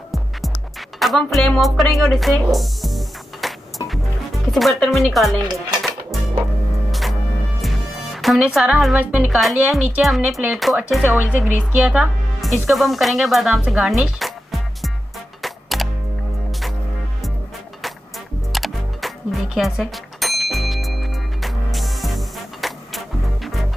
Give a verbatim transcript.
अब हम flame of करेंगे और इसे किसी बर्तन में निकालेंगे। हमने सारा हलवा इसमें निकाल लिया है। नीचे हमने प्लेट को अच्छे से ऑयल से ग्रीस किया था। इसको अब हम करेंगे बादाम से गार्निश। देखिए ऐसे।